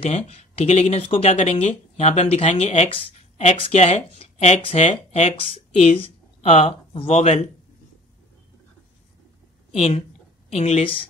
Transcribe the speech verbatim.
हैं, ठीक है। लेकिन इसको क्या करेंगे, यहाँ पे हम दिखाएंगे एक्स, एक्स क्या है, एक्स है, x is a vowel in English,